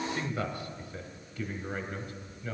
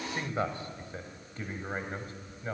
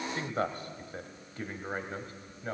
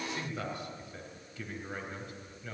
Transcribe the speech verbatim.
Sing bass, he said, giving the right note. No,